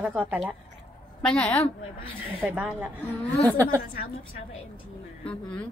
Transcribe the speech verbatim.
แล้วก็ไปละไปไหนอ่ะไปบ้านไปบ้านละซื้อมาตอนเช้าเมื่อเช้าไปเอ็มทีมา